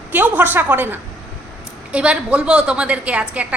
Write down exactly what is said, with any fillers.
কেউ ভরসা করে না। এবার বলবো তোমাদেরকে আজকে একটা